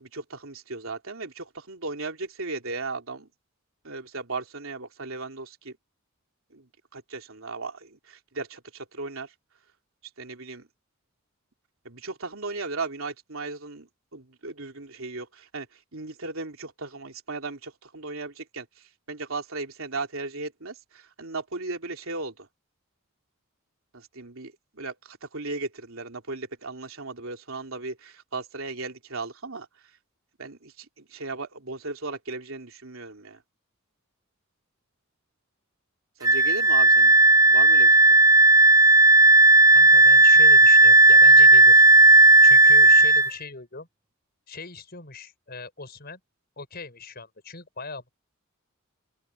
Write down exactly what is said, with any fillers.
birçok takım istiyor zaten ve birçok takım da oynayabilecek seviyede ya adam. Ee, mesela Barcelona'ya baksa Lewandowski kaç yaşında ama gider çatır çatır oynar. İşte ne bileyim birçok takım da oynayabilir abi. United, United'ın düzgün şeyi yok. Yani İngiltere'den birçok takım, İspanya'dan birçok takım da oynayabilecekken bence Galatasaray'ı bir sene daha tercih etmez. Hani Napoli'de böyle şey oldu. Nasıl diyeyim, bir böyle katakulliye getirdiler. Napoli'yle pek anlaşamadı. Böyle son anda bir Galatasaray'a geldi kiralık ama ben hiç şey bonservis olarak gelebileceğini düşünmüyorum ya. Sence gelir mi abi? Sen var mı öyle bir fikrin? Kanka ben şöyle düşünüyorum. Ya bence gelir. Çünkü şöyle bir şey duydum. Şey istiyormuş e, Osimhen. Okeymiş şu anda. Çünkü bayağı